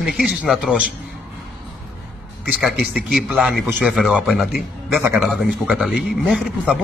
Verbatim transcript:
συνεχίσεις να τρως τη σκακιστική πλάνη που σου έφερε ο απέναντι, δεν θα καταλαβαίνεις που καταλήγει, μέχρι που θα